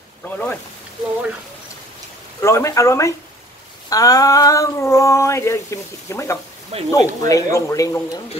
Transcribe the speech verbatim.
ลอยลอยลอยลอยไหมอร่อยไหมอร่อยเดี๋ยวชิมชิมไม่กับลูกเล็งลงเล็งลง